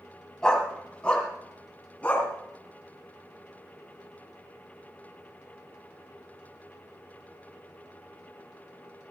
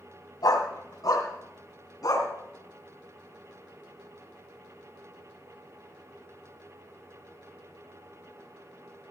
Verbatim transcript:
(no speech)